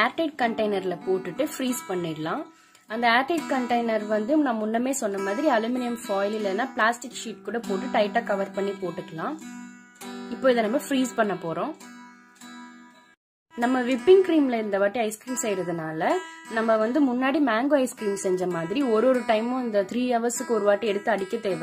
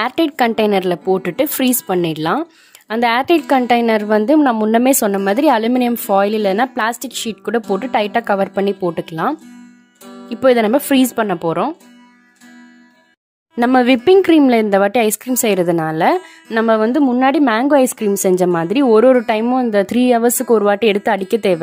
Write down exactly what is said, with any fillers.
Airtight கண்டெய்னரில் போட்டுட்டு freeze பண்ணிடலாம். அந்த ஏர்டைட் கண்டெய்னர் வந்து நான் முன்னமே சொன்ன மாதிரி அலுமினியம் ஃபாயில் இல்லைன்னா பிளாஸ்டிக் ஷீட் கூட போட்டு டைட்டாக கவர் பண்ணி போட்டுக்கலாம். இப்போ இதை நம்ம ஃப்ரீஸ் பண்ண போகிறோம். நம்ம விப்பிங் க்ரீமில் இந்த வாட்டி ஐஸ்கிரீம் செய்கிறதுனால நம்ம வந்து முன்னாடி மேங்கோ ஐஸ்கிரீம் செஞ்ச மாதிரி ஒரு ஒரு டைமும் இந்த த்ரீ ஹவர்ஸுக்கு ஒரு வாட்டி எடுத்து அடிக்க தேவை.